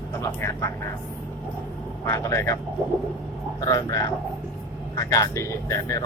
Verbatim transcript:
สำหรับงานฝั่งน้ำมากันเลยครับเริ่มแล้วอากาศดีแดดไม่ร้อน